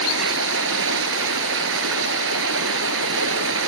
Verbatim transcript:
(no speech)